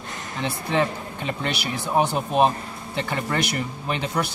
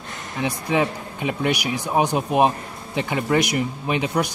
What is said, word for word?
And the step calibration is also for the calibration when the first